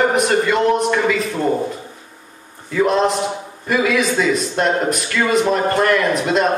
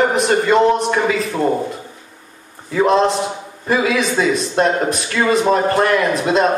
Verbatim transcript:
purpose of yours can be thwarted. You asked, who is this that obscures my plans without